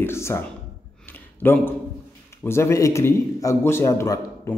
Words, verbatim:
ça. Donc, vous avez écrit à gauche et à droite. Donc,